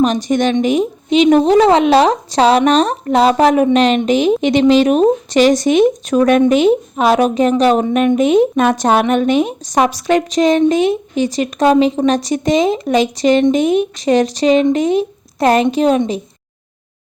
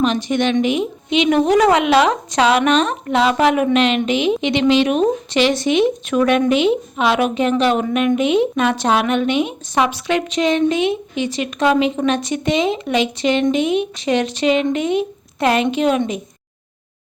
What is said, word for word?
మంచిదండి. ఈ నువ్వుల వల్ల చాలా లాభాలు ఉన్నాయండి. ఇది మీరు చేసి చూడండి. ఆరోగ్యంగా ఉండండి. నా ఛానల్ ని సబ్స్క్రైబ్ చేయండి. ఈ చిట్కా మీకు నచ్చితే లైక్ చేయండి, షేర్ చేయండి. థ్యాంక్ యూ అండి.